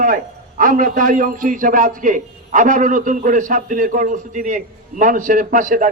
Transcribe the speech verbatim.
আমরা তারই অংশ হিসাবে আজকে আবারও নতুন করে সাত দিনের কর্মসূচি নিয়ে মানুষের পাশে